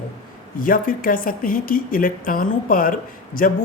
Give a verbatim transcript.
या फिर कह सकते हैं कि इलेक्ट्रॉनों पर जब